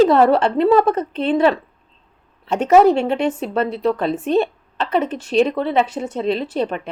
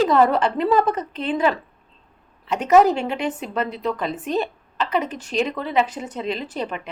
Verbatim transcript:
గారు అగ్నిమాపక కేంద్రం అధికారి వెంకటేష్ సిబ్బందితో కలిసి అక్కడికి చేరుకొని రక్షణ చర్యలు చేపట్టారు.